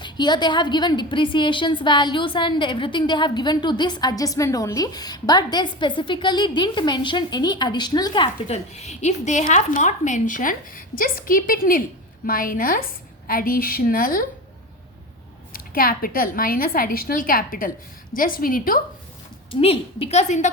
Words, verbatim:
Here they have given depreciations, values and everything they have given to this adjustment only, but they specifically didn't mention any additional capital. If they have not mentioned, just keep it nil. Minus additional capital, minus additional capital. Just we need to nil, because in the